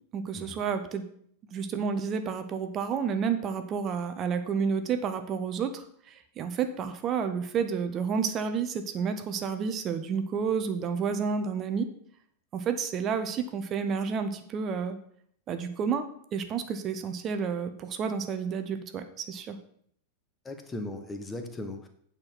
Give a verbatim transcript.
Donc que ce soit, heu, peut-être justement on le disait par rapport aux parents, mais même par rapport à à la communauté, par rapport aux autres et en fait parfois, le fait de de rendre service et de se mettre au service, heu, d'une cause ou d'un voisin, d'un ami, en fait, c'est là aussi qu'on fait émerger un petit peu, heu, bah, du commun et je pense que c'est essentiel, heu, pour soi dans sa vie d'adulte, ouais, c'est sûr. Exactement, exactement.